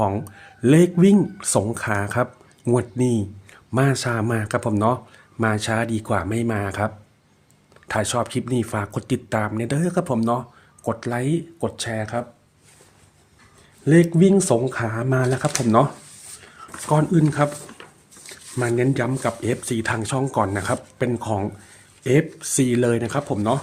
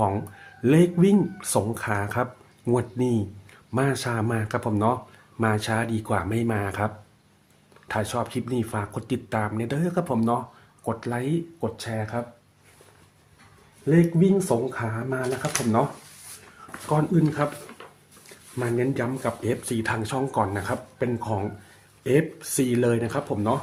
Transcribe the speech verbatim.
ของเลขวิ่งสงขลาครับงวดนี้มาช้ามาครับผมเนาะมาช้าดีกว่าไม่มาครับถ้าชอบคลิปนี้ฝากกดติดตามเนี่ยเด้อครับผมเนาะกดไลค์กดแชร์ครับเลขวิ่งสงขลามาแล้วครับผมเนาะก่อนอื่นครับมาเน้นย้ำกับ เอฟ ซี ทางช่องก่อนนะครับเป็นของ เอฟ ซี เลยนะครับผมเนาะ